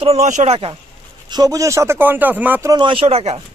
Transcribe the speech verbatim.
মাত্র নয়শো টাকা। সবুজের সাথে কন্ট্রাস্ট মাত্র নয়শো টাকা।